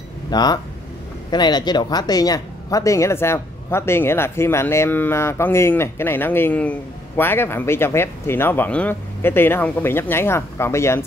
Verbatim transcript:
Đó, cái này là chế độ khóa ti nha. Khóa ti nghĩa là sao? Khóa ti nghĩa là khi mà anh em có nghiêng này, cái này nó nghiêng quá cái phạm vi cho phép thì nó vẫn, cái ti nó không có bị nhấp nháy ha. Còn bây giờ anh